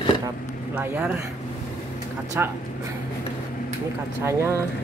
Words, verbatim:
Atap layar kaca, ini kacanya